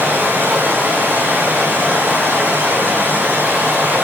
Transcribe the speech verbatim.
(no speech)